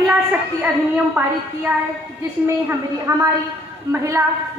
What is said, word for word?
महिला शक्ति अधिनियम पारित किया है, जिसमें हमारी हमारी महिला